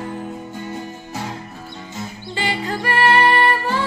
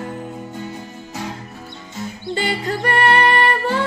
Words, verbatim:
দেখবে